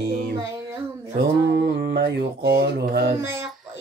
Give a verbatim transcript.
ثم يقال هذا